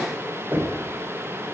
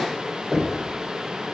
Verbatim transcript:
(no speech)